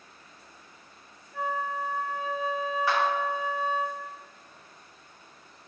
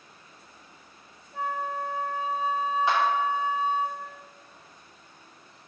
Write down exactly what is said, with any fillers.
(no speech)